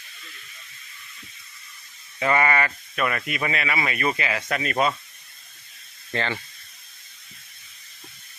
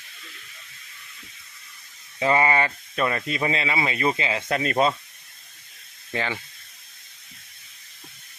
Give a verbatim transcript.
แต่ว่าเจ้าหน้าที่เพิ่นแนะนำให้อยู่แค่สั้นนี้พอแม่น